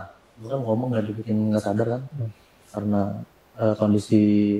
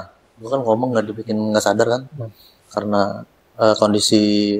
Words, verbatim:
Gue kan ngomong nggak dibikin nggak sadar kan, hmm. karena uh, kondisi